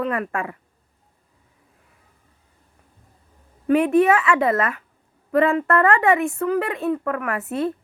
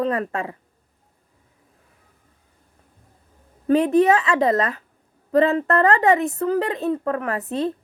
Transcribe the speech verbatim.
pengantar. Media adalah perantara dari sumber informasi